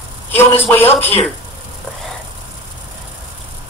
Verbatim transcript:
He on his way up here.